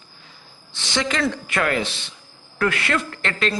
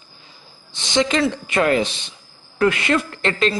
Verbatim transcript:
Second choice, to shift eating